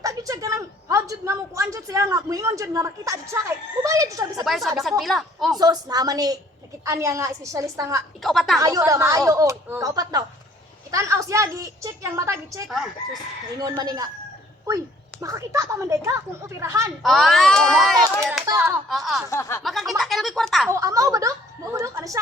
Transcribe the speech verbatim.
Tagi siya ganang hawjud nga mo kuan jud siya nga moingon jud nga makita jud siya kay mubayad jud siya bisag sa bisag pila. Oh. Sos naman ni nakit-an niya nga espesyalista nga ikaw pat na ayo daw maayo oh. Ikaw pat daw. Kitan-aw siya gi check yang mata gi check. Sus moingon man ni nga. Uy, makakita pa man day ka kung operahan. Ay, ito. Makakita ka ng kwarta. Oh, amaw ba do? Mo ba do? Ano siya?